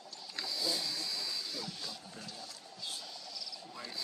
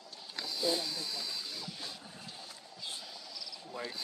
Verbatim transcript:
white